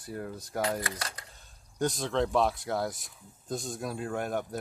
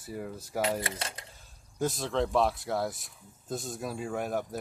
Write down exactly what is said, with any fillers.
Here, this guy is, this is a great box, guys. This is going to be right up there.